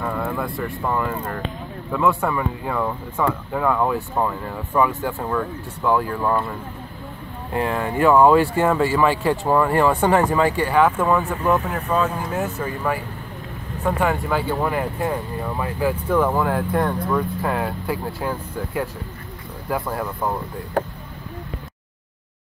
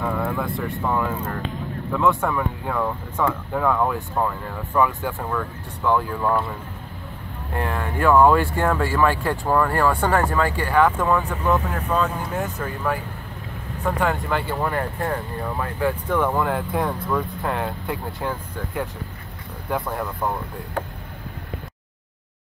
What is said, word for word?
uh, unless they're spawning or. But most of the time, when, you know, it's not. They're not always spawning. You know, the frogs definitely work just about all year long, and and you don't always get them, but you might catch one. You know, sometimes you might get half the ones that blow up in your frog and you miss, or you might. Sometimes you might get one out of ten. You know, might, but still that one out of ten is worth kind of taking a chance to catch it. So definitely have a follow-up bait.